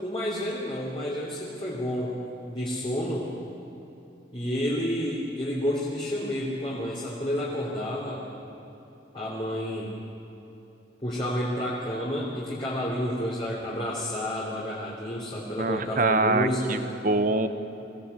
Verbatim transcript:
O mais velho não, o mais velho sempre foi bom de sono e ele, ele gosta de chamego com a mãe, sabe? Quando ele acordava, a mãe puxava ele pra cama e ficava ali os dois a- abraçados, agarradinhos, sabe? Ela colocava Ah, que música. bom.